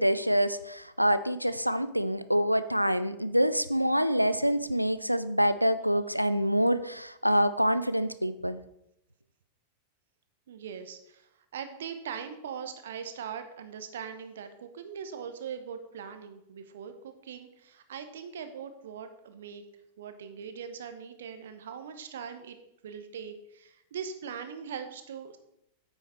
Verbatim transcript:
dishes uh, teach us something over time. This small lessons makes us better cooks and more uh, confident people. Yes. At the time passed, I start understanding that cooking is also about planning. Before cooking, I think about what make, what ingredients are needed, and how much time it will take. This planning helps to